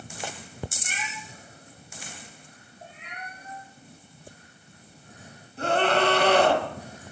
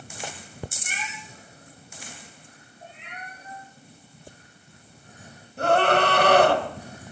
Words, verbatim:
(no speech)